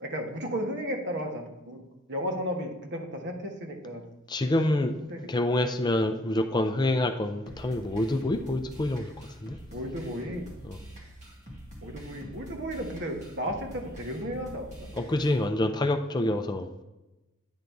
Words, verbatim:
그러니까 무조건 흥행에 따라 하자. 뭐 영화 산업이 그때부터 쇠퇴했으니까. 지금 쇠퇴했으니까. 개봉했으면 무조건 흥행할 건 당연히 뭐 올드보이? 올드보이 정도일 것 같은데? 올드보이? 어. 올드보이, 올드보이는 근데 나왔을 때도 되게 흥행하지 않았나? 어 그치, 완전 파격적이어서